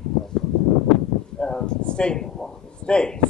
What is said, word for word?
Uh, stay, stay.